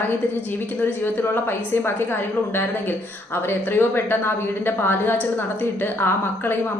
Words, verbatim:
ഇറങ്ങി തിരിഞ്ഞ് ജീവിക്കുന്ന ഒരു ജീവിതത്തിലുള്ള പൈസയും ബാക്കി കാര്യങ്ങളും ഉണ്ടായിരുന്നെങ്കിൽ അവരെത്രയോ പെട്ടെന്ന് ആ വീടിന്റെ പാലുകാച്ചൽ നടത്തിയിട്ട് ആ മക്കളെയും